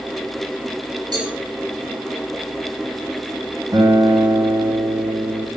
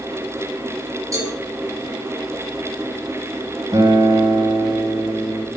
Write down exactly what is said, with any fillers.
(no speech)